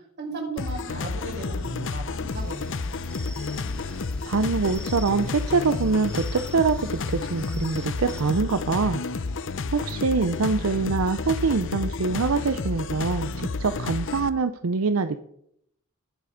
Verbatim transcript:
한참 동안 나중에 되는 분이 많긴 하거든요. 반응 오처럼 실제로 보면 더 특별하게 느껴지는 그림들이 꽤 많은가 봐. 혹시 인상주의나 후기 인상주의 화가들 중에서 직접 감상하면 분위기나 느